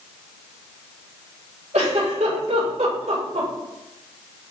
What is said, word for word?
(no speech)